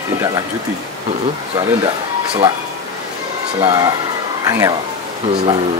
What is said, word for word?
tindak lanjuti, uh-huh. soalnya tidak selak selak angel. Hmm.